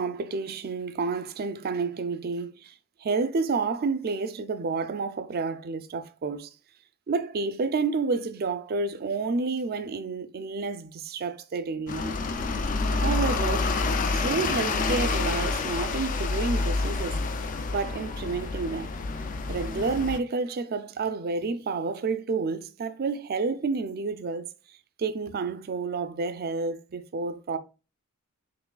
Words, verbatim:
competition, constant connectivity, health is often placed at the bottom of a priority list, of course. But people tend to visit doctors only when in, illness disrupts their daily life. However, true healthcare relies not in curing diseases but in preventing them. Regular medical checkups are very powerful tools that will help in individuals taking control of their health before problems.